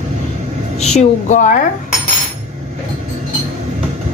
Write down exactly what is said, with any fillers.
sugar,